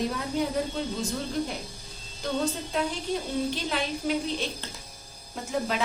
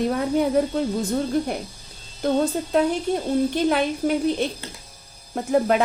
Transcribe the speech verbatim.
परिवार में अगर कोई बुजुर्ग है तो हो सकता है कि उनकी लाइफ में भी एक मतलब बड़ा